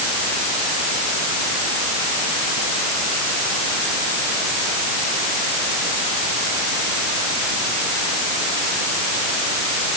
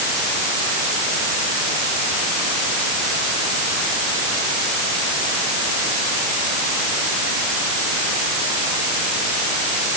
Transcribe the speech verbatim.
(no speech)